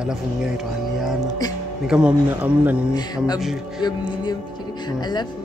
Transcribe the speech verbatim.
Alafu mwingine anaitwa Aliana. Ni kama amna amna nini? Amjui. Alafu